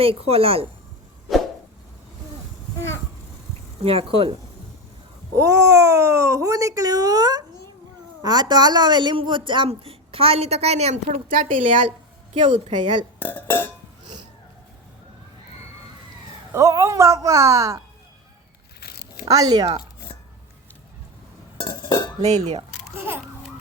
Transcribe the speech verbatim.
नहीं खोलाल हाँ खोल ओ હું નીકળ્યું હા તો હાલો હવે લીંબુ આમ ખાલી તો કાંઈ નહીં આમ થોડુંક ચાટી લે હાલ કેવું થાય હાલ ઓ બાપા આ લ્યો લઈ લ્યો